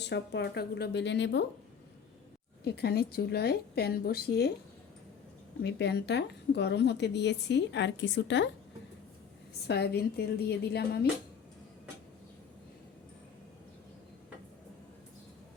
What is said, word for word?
সব পরোটাগুলো বেলে নেব। এখানে চুলায় প্যান বসিয়ে আমি প্যানটা গরম হতে দিয়েছি, আর কিছুটা সয়াবিন তেল দিয়ে দিলাম আমি।